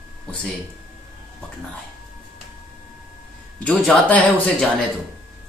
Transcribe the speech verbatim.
उसे पकना है। जो जाता है उसे जाने दो,